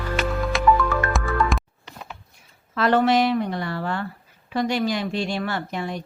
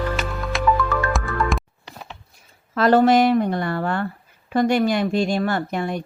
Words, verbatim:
အားလုံးပဲမင်္ဂလာပါထွန်းသိမ်းမြိုင်ဗီဒီယိုမှပြန်လဲ